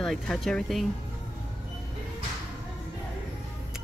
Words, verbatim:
like touch everything.